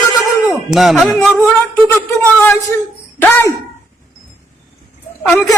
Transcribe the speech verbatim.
না আমি মরবো না, তুই তো একটু মনে হয়েছিল তাই আমি